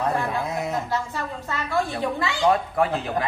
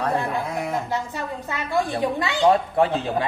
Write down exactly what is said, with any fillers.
Là đằng sau vòng xa có gì dụng đấy. Có có gì dụng đấy.